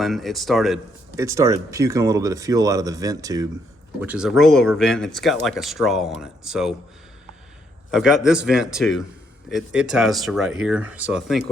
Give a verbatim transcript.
And it started, it started puking a little bit of fuel out of the vent tube, which is a rollover vent, and it's got like a straw on it. So I've got this vent too. It, it ties to right here. So I think